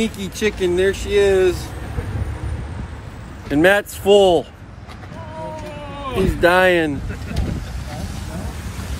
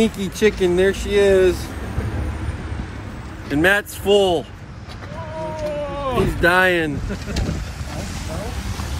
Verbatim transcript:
Sneaky chicken, there she is. And Matt's full. Whoa. He's dying.